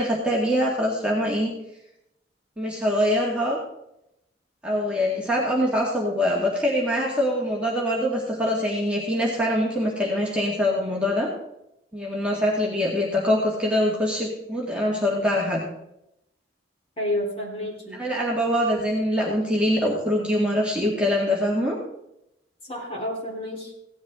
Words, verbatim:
خدتها بيها خلاص فاهمة ايه، مش هغيرها. او يعني ساعات اه بنتعصب وبتخانق معاها بسبب الموضوع ده برضه، بس خلاص يعني هي في ناس فعلا ممكن ما تكلمهاش تاني بسبب الموضوع ده. هي من النوع ساعات اللي بي- بيتقوقص كده ويخش في مود انا مش هرد على حد. ايوه فهميكي. انا لا، انا بقى بقعد ازن لا وانتي ليه لا اخرجي وما اعرفش ايه والكلام ده فاهمه. صح اه فهميكي.